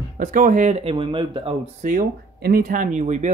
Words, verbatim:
Let's go ahead and remove the old seal. Anytime you rebuild